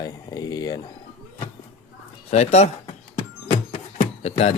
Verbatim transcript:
Ayan. So ito. Ito